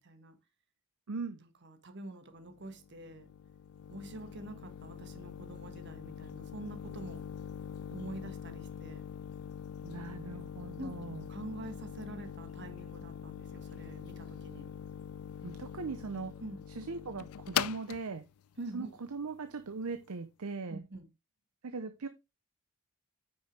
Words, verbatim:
たいな、うん、なんか食べ物とか残して申し訳なかった私の子供時代みたいな、そんなことも思い出したりして、なるほど。考えさせられたタイミングだったんですよ、それ見た時に。特にその、うん、主人公が子供で、うん、その子供がちょっと飢えていて、うんうん、だけどピュッ